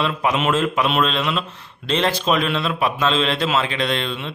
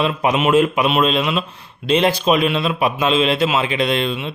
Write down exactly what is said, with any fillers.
పదమూడు వేలు పదమూడు వేలు ఏంటంటే డీలక్స్ క్వాలిటీ ఏంటంటే పద్నాలుగు వేలు అయితే మార్కెట్ అయితే ఉంది.